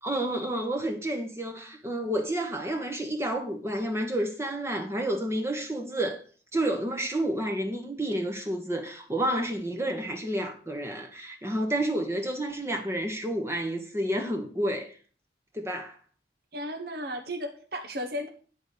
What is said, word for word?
嗯嗯嗯，我很震惊。嗯，我记得好像要不然是一点五万，要不然就是三万，反正有这么一个数字，就有那么十五万人民币这个数字，我忘了是一个人还是两个人。然后，但是我觉得就算是两个人十五万一次也很贵，对吧？天呐，这个大首先